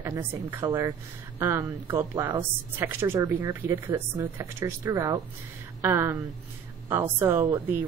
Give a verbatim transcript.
and the same color um, gold blouse. Textures are being repeated because it's smooth textures throughout. Um, also, the